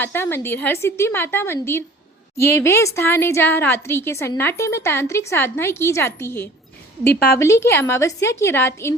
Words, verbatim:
माता मंदिर, हरसिद्धि माता मंदिर ये वे स्थान है जहाँ रात्रि के सन्नाटे में तांत्रिक साधनाएं की जाती है। दीपावली की अमावस्या की रात इन